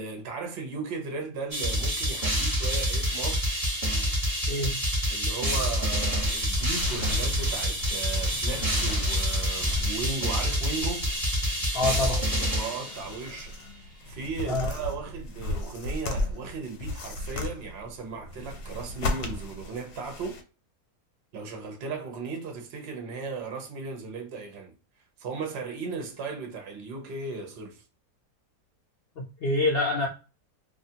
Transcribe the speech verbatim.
انت عارف اليوكي دريل ده اللي ممكن يخليه شويه ايه في مصر؟ ايه اللي هو البيت والحاجات بتاعت فليكس ووينجو. عارف وينجو؟ اه طبعا. اه بتاع وش في ده واخد اغنيه، واخد البيت حرفيا. يعني انا سمعت لك راس مليونز والاغنيه بتاعته، لو شغلت لك اغنيته هتفتكر ان هي راس مليونز اللي يبدا يغني. فهم فارقين الستايل بتاع اليوكي صرف. اوكي لا انا